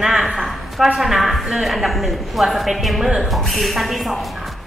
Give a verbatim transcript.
หน้าค่ะก็ชนะเลยอันดับหนึ่งทัวร์สเปซเกมเมอร์ของซีซั่นที่สองค่ะ